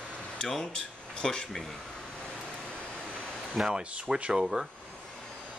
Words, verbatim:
Don't push me. Now I switch over